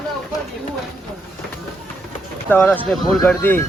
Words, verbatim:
વર્ષની ફૂલ ગરદી